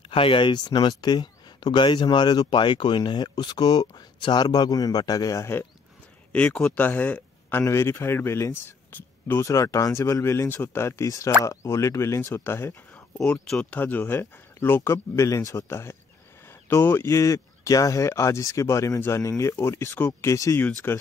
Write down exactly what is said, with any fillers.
Hi guys, नमस्ते। तो guys हमारा जो पाई कॉइन है उसको चार भागों में बांटा गया है। एक होता है अनवेरीफाइड बैलेंस, दूसरा ट्रांसेबल बैलेंस होता है, तीसरा वॉलेट बैलेंस होता है और चौथा जो है लॉकअप बैलेंस होता है। तो ये क्या है आज इसके बारे में जानेंगे और इसको कैसे यूज़ कर